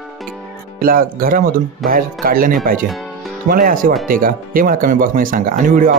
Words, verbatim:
तिला घरामधून बाहेर काढलं नाही पाहिजे. तुम्हाला असे वाटते का हे मला कमेंट बॉक्समध्ये सांगा आणि व्हिडिओ